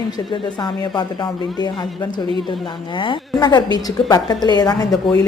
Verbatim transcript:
நிமிஷத்துல இந்த சாமியை பார்த்துட்டோம் அப்படின்ட்டு என் ஹஸ்பண்ட் சொல்லிக்கிட்டு இருந்தாங்க. நகர் பீச்சுக்கு பக்கத்துலேயே தாங்க இந்த கோயில்